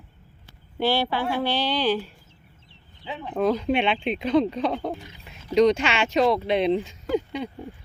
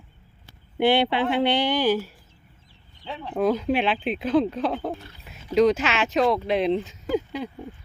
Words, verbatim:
แน่ฟังทางแน่โอ้แม่รักถือกล้องก็ดูท่าโชคเดิน